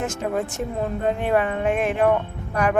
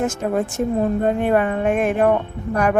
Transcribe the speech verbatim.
চেষ্টা করছি মুন্ডুয়া নিয়ে বানানো লাগে, এটাও বারবার